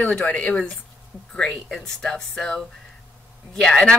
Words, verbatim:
really enjoyed it. It was great and stuff. So yeah, and I'm